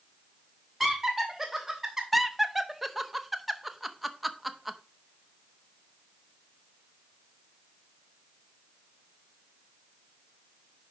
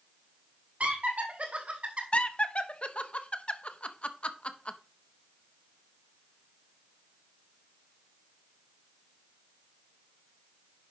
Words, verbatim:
(no speech)